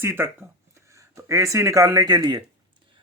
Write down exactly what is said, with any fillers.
सी तक का। तो ए सी निकालने के लिए